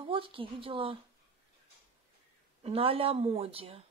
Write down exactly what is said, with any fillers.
Водки видела на Ля Моде.